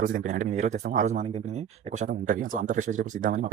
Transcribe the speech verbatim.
రోజు తెంపినాయి అంటే మేము ఏ రోజు తెస్తామో ఆ రోజు మార్నింగ్ తెంపినవి ఎక్కువ శాతం ఉంటుంది. సో అంత ఫ్రెష్ వెజిటేబుల్స్ ఇద్దామని